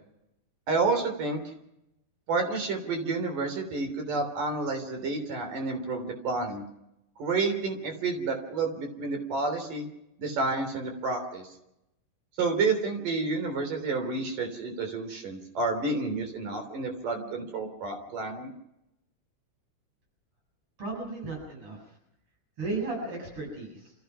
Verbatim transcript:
I also think partnership with university could help analyze the data and improve the planning, creating a feedback loop between the policy, the science, and the practice. So, do you think the university or research institutions are being used enough in the flood control pro- planning? Probably not enough. They have expertise,